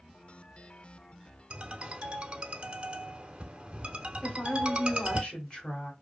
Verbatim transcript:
If I were you, I should try.